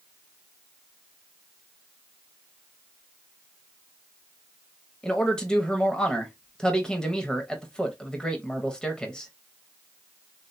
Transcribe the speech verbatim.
In order to do her more honor, Tubby came to meet her at the foot of the great marble staircase.